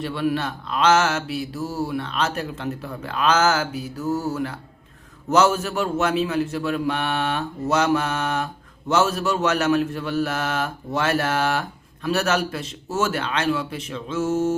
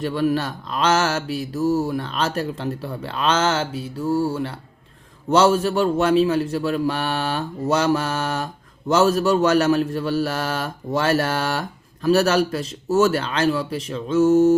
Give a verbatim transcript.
যেমন না আবিদুনা, আতে একটু টান দিতে হবে, আবিদুনা। ওয়াও জবর ওয়া, মিম আলিফ জবর মা, ওয়া মা। ওয়াও জবর ওয়া, লাম আলিফ জবর লা, ওয়ালা। হামজা দাল পেশ উ, দে আইন ওয়া পেশ উ।